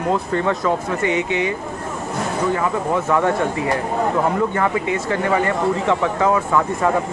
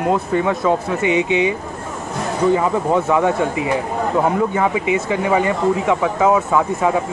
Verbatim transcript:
Most famous shops में से एक है जो यहाँ पे बहुत ज़्यादा चलती है। तो हम लोग यहाँ पे टेस्ट करने वाले हैं पूरी का पत्ता और साथ ही साथ अपने